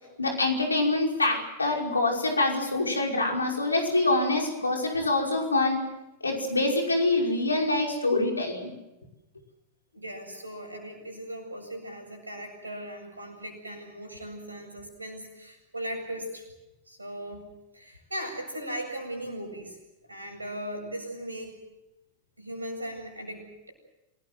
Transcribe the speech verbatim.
The entertainment factor, gossip as a social drama. So let's be honest, gossip is also fun. It's basically real life storytelling. Yes, so every pieces of gossip has a character and conflict and emotions and suspense, polite twist. So yeah, it's a, like a mini movies, and uh, this is make humans and addict